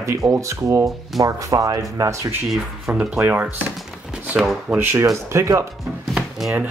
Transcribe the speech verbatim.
The old school Mark five Master Chief from the Play Arts. So I want to show you guys the pickup and